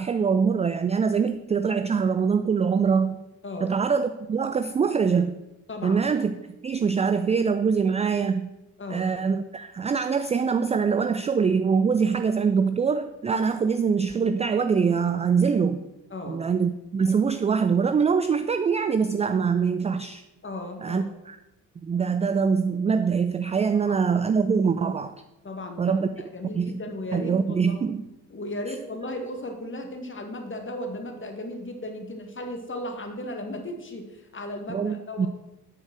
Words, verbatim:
حلوه ومره، يعني انا زميلتي اللي طلعت شهر رمضان كله عمره اه اتعرضت لمواقف محرجه، ان طبعا. انت مفيش مش عارف ايه لو جوزي معايا. اه آم، انا عن نفسي هنا مثلا لو انا في شغلي وجوزي حجز عند دكتور، لا انا اخد اذن من الشغل بتاعي واجري انزل له، اه لانه ما اسيبوش لوحده برغم ان هو مش محتاجني يعني، بس لا ما, ما ينفعش. اه أنا- ده ده ده مبدئي في الحياه، ان انا انا وهو مع بعض، طبعا ده وربنا مبدأ جميل جدا، ويا ريت هيقول والله، لي. ويا ريت والله الأسر كلها تمشي على المبدأ دوت. ده مبدأ جميل جدا، يمكن الحال يتصلح عندنا لما تمشي على المبدأ دوت.